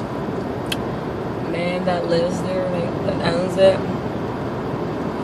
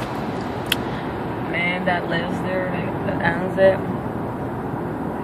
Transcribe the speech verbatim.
man that lives there, like, that owns it,